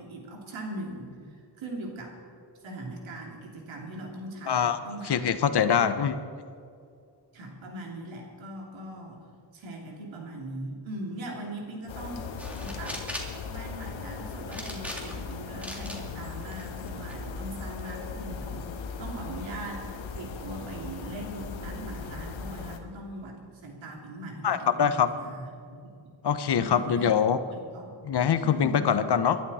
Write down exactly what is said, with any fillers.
อีกออปชั่นหนึ่งขึ้นอยู่กับสถานการณ์กิจกรรมที่เราต้องใช้อ่าโอเคโอเคเข้าใจได้ค่ะประมาณนี้แหละก็ก็แชร์กันที่ประมาณนี้อืมเนี่ยวันนี้ปิ๊งก็ต้องตัดได้หลายนะรู้สึกว่าเป็นใช้ตามมากคือหมายต้องสร้างมากต้องขออนุญาตติดตัวไปเล่นอ่านหมายอ่านเข้ามาแล้วต้องวัดสายตาปิ๊งใหม่ได้ครับได้ครับโอเคครับเดี๋ยวเดี๋ยวอยากให้คุณปิ๊งไปก่อนแล้วกันเนาะ